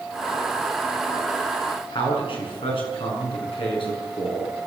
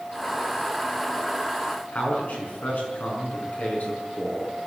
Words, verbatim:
How did you first come into the caves of Thor?